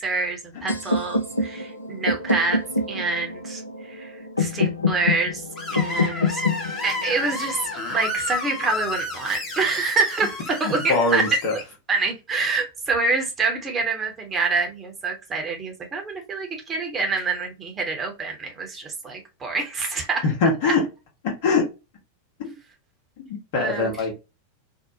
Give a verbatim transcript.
erasers and pencils, notepads and staplers, and it was just like stuff you probably wouldn't want. Boring stuff. Funny. So we were stoked to get him a piñata, and he was so excited. He was like, I'm gonna feel like a kid again. And then when he hit it open, it was just like boring stuff. Better than like